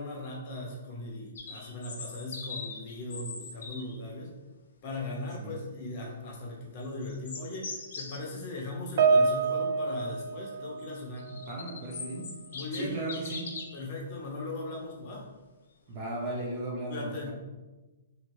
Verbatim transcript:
una rata la semana pasada escondido, buscando lugares para ganar, pues, y hasta me quitar lo divertido. Oye, ¿te parece si dejamos el tercer juego para después? Tengo que ir a cenar. Ah, me parece bien. Muy bien. Sí, claro que sí. Perfecto, Manuel, luego hablamos, ¿va? Va, vale, luego hablamos. Cuídate.